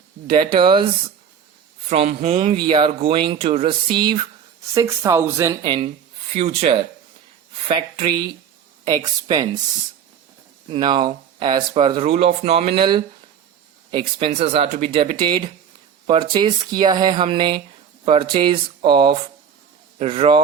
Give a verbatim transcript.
debtors from whom we are going to receive six thousand in future. Factory expense. Now, as per the rule of nominal, expenses are to be debited. Purchase किया है हमने, purchase of raw